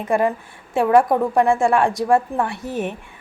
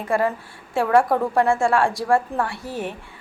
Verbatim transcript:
कारण तेवढा कडूपणा त्याला अजिबात नाही आहे.